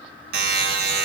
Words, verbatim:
(no speech)